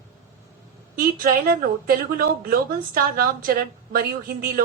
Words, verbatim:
ఈ ట్రైలర్ ను తెలుగులో గ్లోబల్ స్టార్ రామ్ చరణ్ మరియు హిందీలో